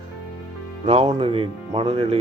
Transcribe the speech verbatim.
ராவணனின் மனநிலை